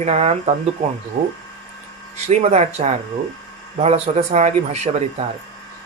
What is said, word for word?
ಅಂತ ಅಂದುಕೊಂಡು ಶ್ರೀಮದಾಚಾರ್ಯರು ಬಹಳ ಸೊಗಸಾಗಿ ಭಾಷ್ಯ ಬರೀತಾರೆ.